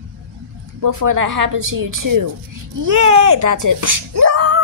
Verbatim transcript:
before that happens to you too. Yay! That's it. No!